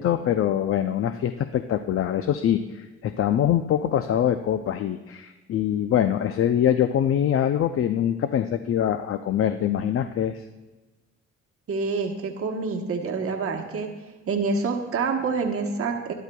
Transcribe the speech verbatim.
pero bueno, una fiesta espectacular. Eso sí, estábamos un poco pasados de copas y, y bueno, ese día yo comí algo que nunca pensé que iba a comer. ¿Te imaginas qué es? ¿Qué, qué comiste? Ya, ya va, es que en esos campos, en esa,